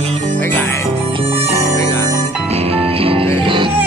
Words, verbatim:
Venga, eh.